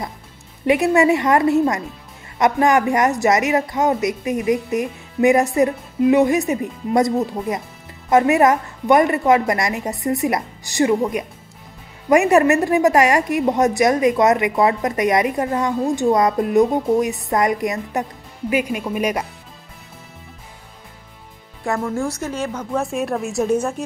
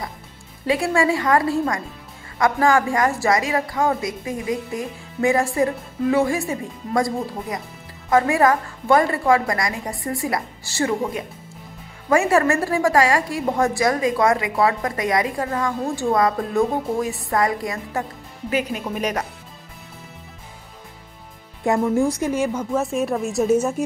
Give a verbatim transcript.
लेकिन मैंने हार नहीं मानी। अपना अभ्यास जारी रखा और देखते ही देखते मेरा सिर लोहे से भी मजबूत हो गया और मेरा वर्ल्ड रिकॉर्ड बनाने का सिलसिला शुरू हो गया। वहीं धर्मेंद्र ने बताया कि बहुत जल्द एक और रिकॉर्ड पर तैयारी कर रहा हूं, जो आप लोगों को इस साल के अंत तक देखने को मिलेगा। कैमूर न्यूज के लिए भभुआ से रवि जडेजा की